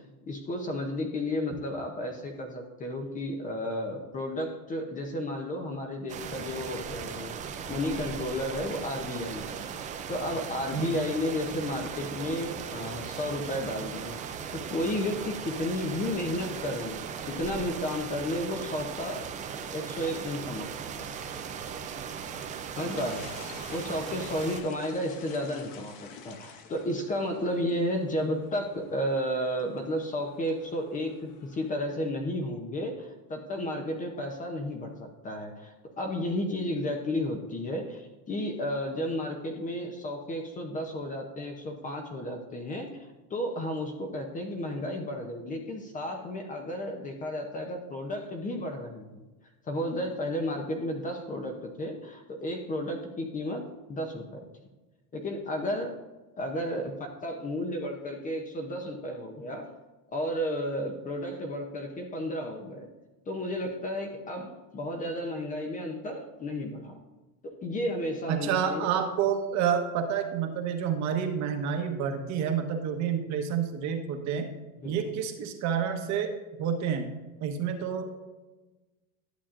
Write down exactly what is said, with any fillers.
इसको समझने के लिए मतलब आप ऐसे कर सकते हो कि प्रोडक्ट, जैसे मान लो हमारे देश का जो मनी कंट्रोलर है वो आर बी आई है। तो अब आर बी आई ने जैसे मार्केट में सौ रुपये डाल दिए, तो कोई व्यक्ति कितनी भी मेहनत कर ले, कितना भी काम कर ले, वो सौ का एक सौ एक नहीं कमा सकता, वो सौ के सौ ही कमाएगा, इससे ज़्यादा नहीं कमा सकता। तो इसका मतलब ये है, जब तक आ, मतलब सौ के एक सौ एक किसी तरह से नहीं होंगे, तब तक मार्केट में पैसा नहीं बढ़ सकता है। तो अब यही चीज एग्जैक्टली होती है कि अ, जब मार्केट में सौ के एक सौ दस हो जाते हैं, एक सौ पाँच हो जाते हैं, तो हम उसको कहते हैं कि महंगाई बढ़ गई। लेकिन साथ में अगर देखा जाता है, अगर प्रोडक्ट भी बढ़ रहे हैं, सपोज दैट पहले मार्केट में दस प्रोडक्ट थे, तो एक प्रोडक्ट की कीमत दस रुपए थी। लेकिन अगर अगर का मूल्य बढ़ करके एक सौ दस रुपये हो गया और प्रोडक्ट बढ़ करके पंद्रह हो गए, तो मुझे लगता है कि अब बहुत ज्यादा महंगाई में अंतर नहीं बढ़ा। तो ये हमेशा अच्छा, होना चाहिए। आपको अ, पता है कि मतलब ये जो हमारी महंगाई बढ़ती है, मतलब जो भी इन्फ्लेशन रेट होते हैं, ये हम्म। किस किस कारण से होते हैं? इसमें तो